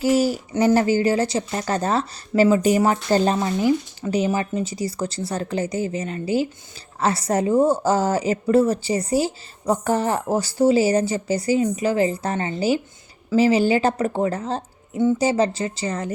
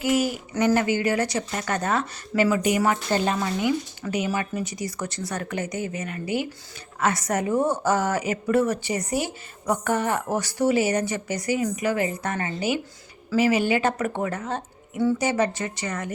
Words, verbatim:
కి నిన్న వీడియోలో చెప్పా కదా మేము డీమార్ట్కి వెళ్ళామని. డీమార్ట్ నుంచి తీసుకొచ్చిన సరుకులు అయితే ఇవేనండి. అసలు ఎప్పుడు వచ్చేసి ఒక వస్తువు లేదని చెప్పేసి ఇంట్లో వెళ్తానండి. మేము వెళ్ళేటప్పుడు కూడా ఇంతే బడ్జెట్ చేయాలి.